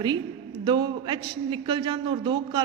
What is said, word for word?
दो एच निकल जाते और दो